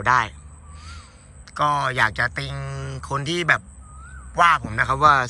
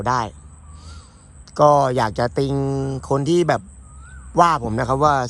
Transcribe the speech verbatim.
ได้ก็อยากจะติงคนที่แบบว่าผมนะครับว่า